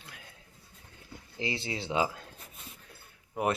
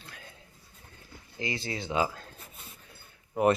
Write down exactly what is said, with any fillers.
Easy as that. Right,